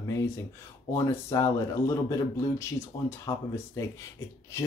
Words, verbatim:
amazing. On a salad, a little bit of blue cheese on top of a steak. It just